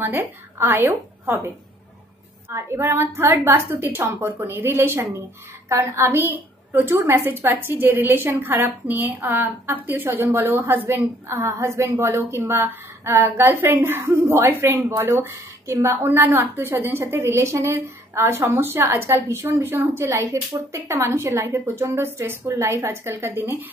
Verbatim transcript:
আমাদের আয়ও হবে। আর এবার আমার থার্ড বাস্তুতির সম্পর্ক নিয়ে, রিলেশন নিয়ে, কারণ আমি প্রচুর মেসেজ পাচ্ছি যে রিলেশন খারাপ নিয়ে, আত্মীয় স্বজন বলো, হাজবেন্ড হাজবেন্ড বলো, কিংবা গার্লফ্রেন্ড বয়ফ্রেন্ড বলো, কিংবা অন্যান্য আত্মীয় স্বজনের সাথে রিলেশনের সমস্যা আজকাল ভীষণ ভীষণ হচ্ছে লাইফে। প্রত্যেকটা মানুষের লাইফে প্রচন্ড স্ট্রেসফুল লাইফ আজকালকার দিনে।